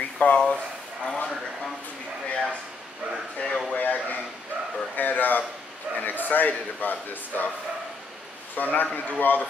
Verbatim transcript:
recalls. I want her to come to me fast with her tail wagging, her head up, and excited about this stuff. So I'm not going to do all the